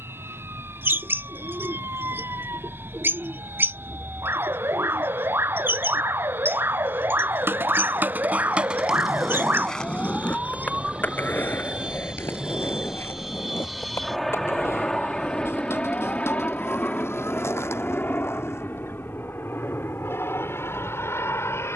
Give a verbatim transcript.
(no speech)